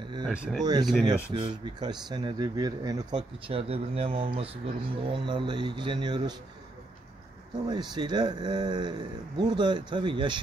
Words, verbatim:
Her sene ilgileniyorsunuz. Yapıyoruz. Birkaç senede bir, en ufak içeride bir nem olması durumunda onlarla ilgileniyoruz. Dolayısıyla e, burada tabii yaş